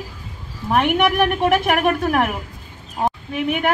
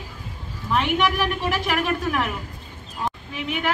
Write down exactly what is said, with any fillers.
మైనర్లను కూడా చెడగొడుతున్నారు. మీ మీద